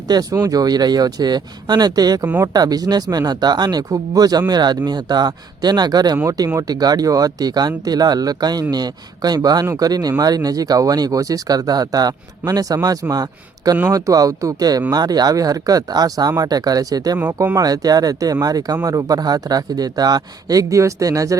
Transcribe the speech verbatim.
તે શું જોઈ રહ્યો છે અને તે એક મોટા બિઝનેસમેન હતા અને ખૂબ જ અમીર આદમી હતા. તેના ઘરે મોટી મોટી ગાડીઓ હતી. કાંતિલાલ કંઈને કંઈ બહાનું કરીને મારી નજીક આવવાની કોશિશ કરતા હતા. મને સમાજમાં નહોતું આવતું કે મારી આવી હરકત આ શા માટે કરે છે. તે મોકો મળે ત્યારે તે મારી કમર ઉપર હાથ રાખી દેતા. એક દિવસ તે નજરે